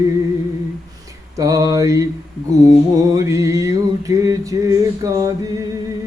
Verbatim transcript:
তাই গুমরি উঠেছে কাঁদি।